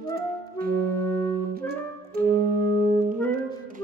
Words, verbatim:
(no speech)